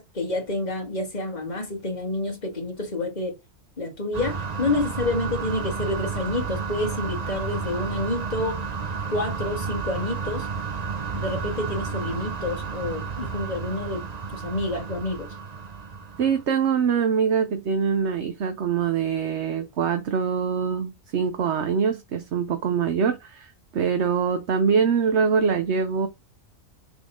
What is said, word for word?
que ya tengan, ya sean mamás y tengan niños pequeñitos igual que la tuya, no necesariamente tiene que ser de tres añitos, puedes invitar desde un añito, cuatro, cinco añitos, de repente tienes sobrinitos o hijos de alguno de tus amigas o amigos. Sí, tengo una amiga que tiene una hija como de cuatro, cinco años, que es un poco mayor, pero también luego la llevo